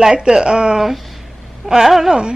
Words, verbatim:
like the um I don't know.